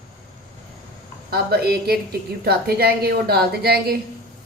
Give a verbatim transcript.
अब एक एक टिक्की उठाते जाएंगे और डालते जाएंगे